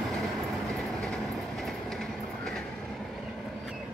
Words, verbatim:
(no speech)